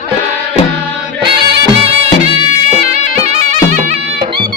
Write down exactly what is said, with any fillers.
(no speech)